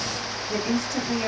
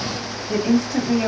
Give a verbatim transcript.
that instantly